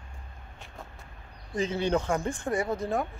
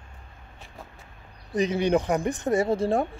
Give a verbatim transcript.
irgendwie noch ein bisschen aerodynamisch.